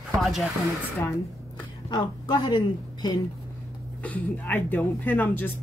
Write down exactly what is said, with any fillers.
project when it's done. Oh, go ahead and pin. I don't pin, I'm just